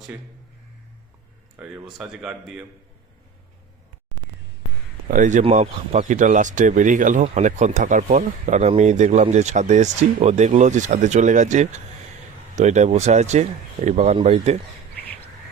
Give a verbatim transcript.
আর এই বসে আছে গার্ড দিয়ে। আর এই যে মা পাখিটা লাস্টে বেরিয়ে গেল অনেকক্ষণ থাকার পর। আর আমি দেখলাম যে ছাদে এসছি, ও দেখলো যে ছাদে চলে গেছে, তো এটাই বসে আছে এই বাগান বাড়িতে।